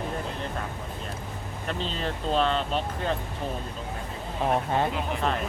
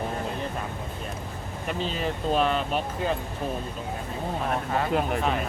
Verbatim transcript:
ตัวนี้สามหัวเทียนจะมีตัวบล็อกเครื่องโชว์อยู่ตรงนั้นอ๋อครับเครื่องเลยใช่